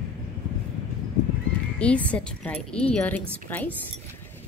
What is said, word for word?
ఈ set price ఈ ear rings price